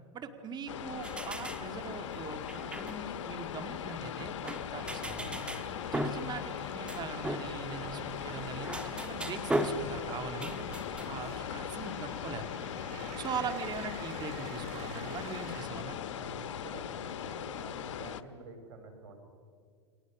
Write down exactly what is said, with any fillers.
But మీకు అలా ప్రజలు కొన్ని మీరు గమనించినట్లయితే చిన్న చిన్న కానీ లేదా తీసుకోవడం కానీ బ్రేక్స్ తీసుకుంటారు కావాలి అసలు తట్టుకోలేరు. సో అలా మీరు ఏమైనా టీ బ్రేక్ తీసుకుంటారు అది ఏం చేస్తారు?